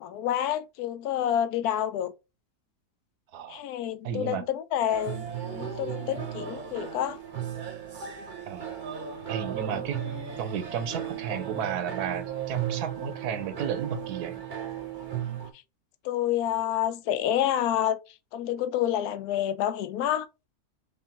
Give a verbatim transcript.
bận quá chưa có đi đâu được. Ờ, Hay hay tôi nhưng đang mà tính là tôi đang tính chuyển việc á. ờ, hay nhưng mà cái công việc chăm sóc khách hàng của bà là bà chăm sóc khách hàng về cái lĩnh vực gì vậy? Tôi à, sẽ à, công ty của tôi là làm về bảo hiểm á.